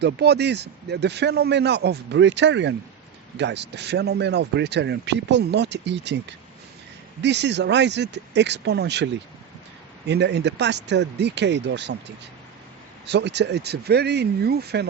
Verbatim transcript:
the bodies, the phenomena of Breatharian, guys, the phenomena of Breatharian, people not eating, this is rising exponentially in the, in the past uh, decade or something. So it's a, it's a very new phenomenon.